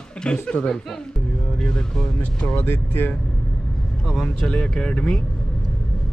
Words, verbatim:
Mister alpha. यार ये देखो मिस्टर आदित्य। अब हम चले एकेडमी